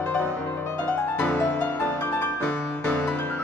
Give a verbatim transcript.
(no speech)